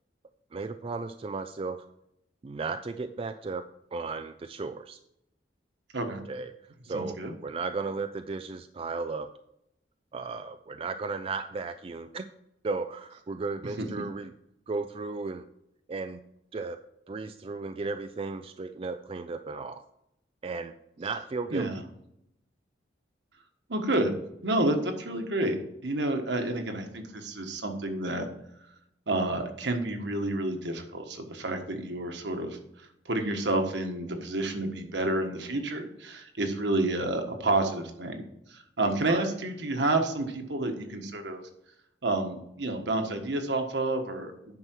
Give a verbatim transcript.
Made a promise to myself not to get backed up on the chores. Okay. Okay. Sounds So good. we're not going to let the dishes pile up. Uh, we're not going to not vacuum. So we're going to make sure we go through and and uh, breeze through and get everything straightened up, cleaned up, and all, and not feel Yeah. guilty. Oh, good. No, that that's really great. You know, uh, and again, I think this is something that uh, can be really, really difficult. So the fact that you're sort of putting yourself in the position to be better in the future is really a, a positive thing. Um, can I Right. ask you, do you have some people that you can sort of, um, you know, bounce ideas off of, or